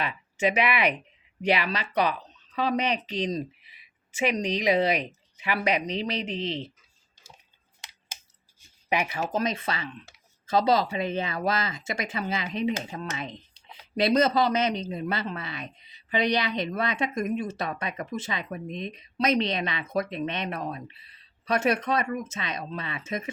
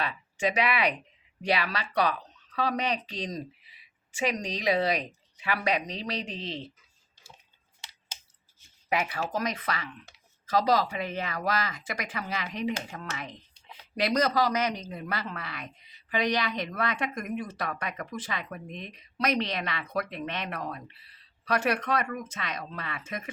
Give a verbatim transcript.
จะได้อย่ามาเกาะพ่อแม่กินเช่นนี้เลยทำแบบนี้ไม่ดีแต่เขาก็ไม่ฟังเขาบอกภรรยาว่าจะไปทำงานให้เหนื่อยทำไมในเมื่อพ่อแม่มีเงินมากมายภรรยาเห็นว่าถ้าคืนอยู่ต่อไปกับผู้ชายคนนี้ไม่มีอนาคตอย่างแน่นอนพอเธอคลอดลูกชายออกมาเธอ